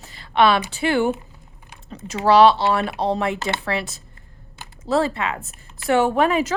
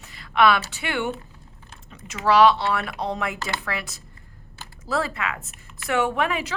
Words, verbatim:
um, to draw on all my different lily pads. So when I draw